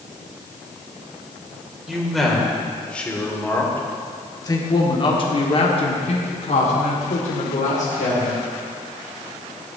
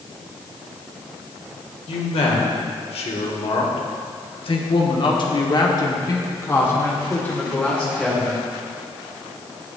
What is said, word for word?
You men, she remarked, think woman ought to be wrapped in pink cotton and put in a glass cabinet.